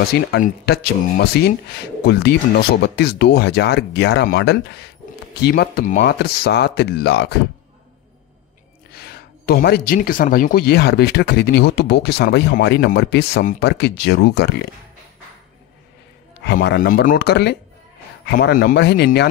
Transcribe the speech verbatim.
Machine, untouched machine Kuldeep नौ सौ बत्तीस दो हज़ार ग्यारह मॉडल, कीमत मात्र सात लाख। तो हमारे जिन किसान भाइयों को ये हार्वेस्टर खरीदनी हो तो वो किसान भाई हमारे नंबर पे संपर्क जरूर कर लें। हमारा नंबर नोट कर लें, हमारा नंबर है निन्यानवे